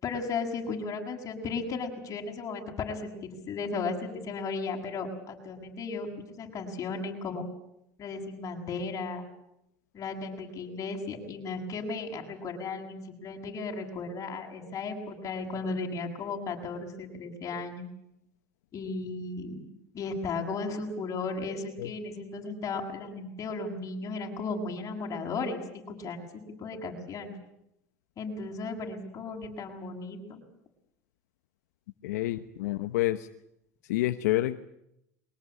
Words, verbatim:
Pero, o sea, si escucho una canción triste, la escucho en ese momento para sentirse, desahogar, sentirse mejor y ya. Pero actualmente yo escucho esas canciones como la de Sin Bandera, la de Enrique Iglesias, y no es que me recuerde a alguien, simplemente que me recuerda a esa época de cuando tenía como catorce trece años y, y estaba como en su furor. Eso es que en ese entonces estaba, la gente o los niños eran como muy enamoradores y escuchaban ese tipo de canciones. Entonces eso me parece como que tan bonito. Ok, no, pues sí, es chévere